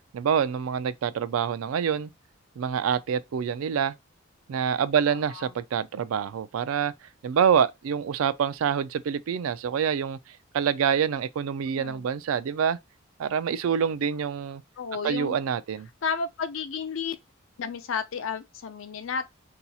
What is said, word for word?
Halimbawa nung mga nagtatrabaho na ngayon, mga ate at kuya nila na abala na sa pagtatrabaho para halimbawa yung usapang sahod sa Pilipinas o kaya yung kalagayan ng ekonomiya ng bansa, 'di ba? Para maisulong din yung Oo, yung katayuan natin. tamang pagiging lead nami sati, ah, sa mini nat